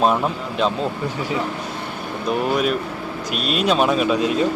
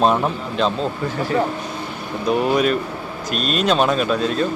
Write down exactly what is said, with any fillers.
മണം എൻ്റെ അമ്മോ എന്തോ ഒരു ചീഞ്ഞ മണം കേട്ടോ ശരിക്കും.